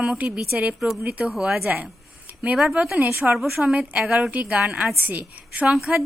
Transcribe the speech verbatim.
মোটামুটি বিচারে প্রবৃত্ত হওয়া যায়। মেবার পতনে সর্বসমেত এগারোটি গান আছে। সংখ্যা